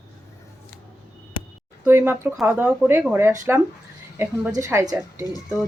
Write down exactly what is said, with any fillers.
তো এইমাত্র খাওয়া দাওয়া করে ঘরে আসলাম, এখন বাজে সাড়ে চারটে। তো